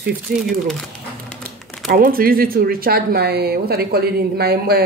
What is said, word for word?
fifteen euro. I want to use it to recharge my, what are they calling it, my